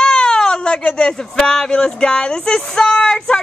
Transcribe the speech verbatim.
Oh, look at this fabulous guy. This is Sarge.